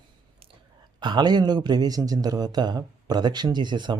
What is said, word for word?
ఆలయంలోకి ప్రవేశించిన తర్వాత ప్రదక్షిణ చేసే సమయం